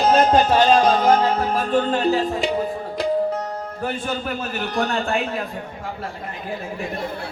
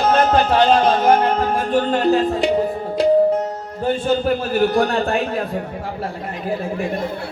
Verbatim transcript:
टाळ्या वाजवा नाही तर मजूर नाल्यासारखं बसणं. दोनशे रुपये मजुरी कोणाचा आहे आपल्याला काय घ्यायला